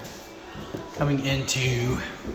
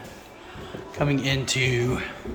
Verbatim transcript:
Coming into